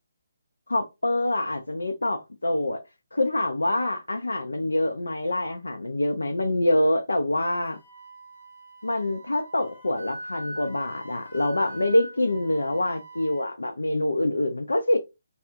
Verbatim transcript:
คอปเปอร์อ่ะอาจจะไม่ตอบโจทย์คือถามว่าอาหารมันเยอะไหมรายอาหารมันเยอะไหมมันเยอะแต่ว่ามันถ้าตกขวดละพันกว่าบาทอะเราแบบไม่ได้กินเนื้อวากิวอะแบบเมนูอื่นๆมันก็สิ